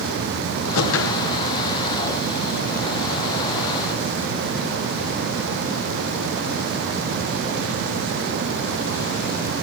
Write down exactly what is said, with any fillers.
(no speech)